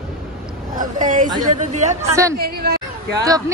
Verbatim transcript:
अबे इसलिए तो दिया। सुन तो अपनी